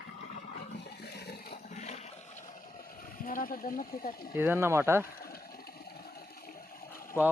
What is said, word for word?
ఇదన్నమాట